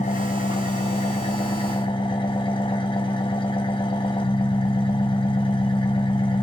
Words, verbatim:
(no speech)